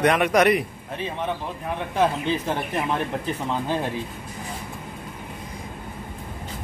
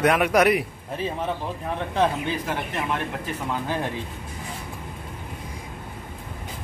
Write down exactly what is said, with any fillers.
ध्यान रखता हरी हरी हमारा बहुत ध्यान रखता है, हम भी इसका रखते हैं, हमारे बच्चे समान है हरी।